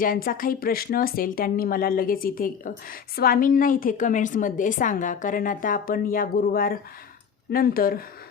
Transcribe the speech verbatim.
ज्यांचा काही प्रश्न असेल त्यांनी मला लगेच इथे स्वामींना इथे कमेंट्समध्ये सांगा, कारण आता आपण या गुरुवार नंतर